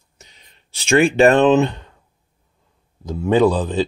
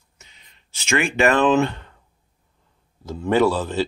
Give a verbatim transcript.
straight down the middle of it